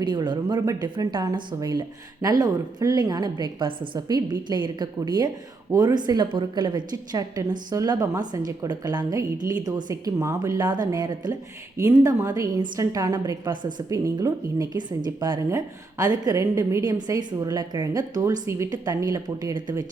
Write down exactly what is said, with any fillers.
வீடியோவில் ரொம்ப ரொம்ப டிஃப்ரெண்ட்டான சுவையில் நல்ல ஒரு ஃபில்லிங்கான பிரேக்ஃபாஸ்ட் ரெசிபி வீட்டில் இருக்கக்கூடிய ஒரு சில பொருட்களை வச்சு சட்டுன்னு சுலபமாக செஞ்சு கொடுக்கலாங்க. இட்லி தோசைக்கு மாவு இல்லாத நேரத்தில் இந்த மாதிரி இன்ஸ்டண்ட்டான பிரேக்ஃபாஸ்ட் ரெசிபி நீங்களும் இன்றைக்கி செஞ்சு பாருங்கள். அதுக்கு ரெண்டு மீடியம் சைஸ் உருளைக்கிழங்க தோல் சீவிட்டு தண்ணியில் போட்டு எடுத்து வச்சு